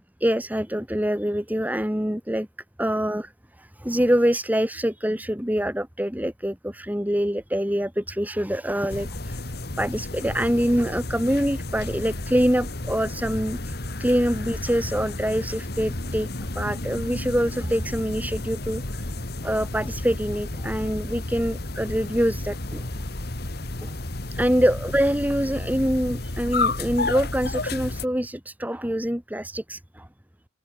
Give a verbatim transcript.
Yes, I totally agree with you. And like uh, zero waste life cycle should be adopted, like eco-friendly daily habits. We should uh, like participate, and in a community party, like cleanup or some clean up beaches or drives. If they take part, uh, we should also take some initiative to uh, participate in it, and we can uh, reduce that. And while using in, I mean, in road construction also, we should stop using plastics.